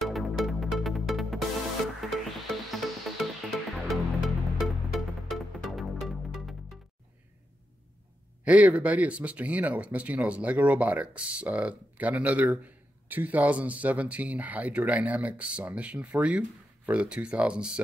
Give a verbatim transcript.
Hey everybody, it's Mister Hino with Mister Hino's Lego Robotics. Uh, got another two thousand seventeen Hydrodynamics uh, mission for you for the two thousand seventeen